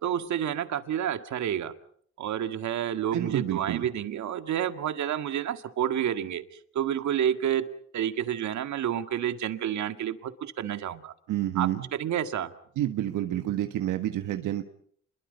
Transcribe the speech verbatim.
तो उससे जो है ना काफ़ी ज़्यादा अच्छा रहेगा और जो है लोग मुझे बिल्कुल, दुआएँ बिल्कुल। भी देंगे और जो है बहुत ज़्यादा मुझे ना सपोर्ट भी करेंगे। तो बिल्कुल एक तरीके से जो है ना मैं लोगों के लिए जन कल्याण के लिए बहुत कुछ करना चाहूँगा। हुँ, आप कुछ हुँ। करेंगे ऐसा? जी, बिल्कुल, बिल्कुल। देखिए मैं भी जो है जन